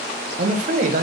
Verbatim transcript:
I'm afraid